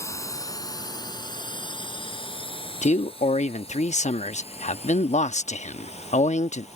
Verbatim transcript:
Two or even three summers have been lost to him, owing to